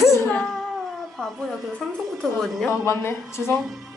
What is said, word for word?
아 바보야. 그래서 삼성부터 거든요. 어 맞네. 죄송.